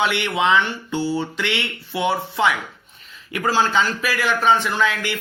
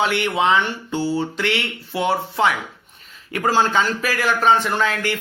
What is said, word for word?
One two three four five. ఇప్పుడు మనకు unpaired electrons ఎన్ని ఉన్నాయండి?